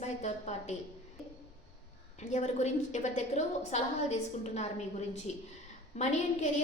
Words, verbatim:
By third party. ఎవరి గురించి ఎవరి దగ్గర సలహాలు తీసుకుంటున్నారు మీ గురించి. Money and career